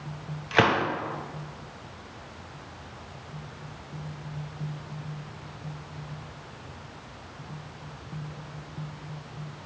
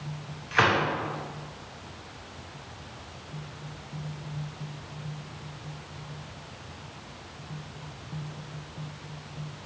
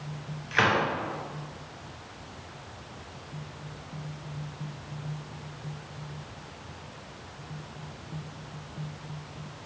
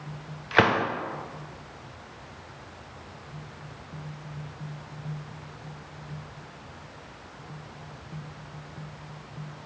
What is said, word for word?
(no speech)